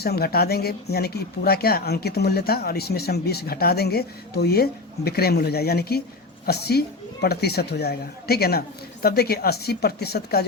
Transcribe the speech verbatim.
से हम घटा देंगे, यानी कि पूरा क्या अंकित मूल्य था और इसमें से हम बीस घटा देंगे तो ये विक्रय मूल्य हो जाएगा, यानी कि अस्सी प्रतिशत हो जाएगा। ठीक है ना। तब देखिए अस्सी प्रतिशत का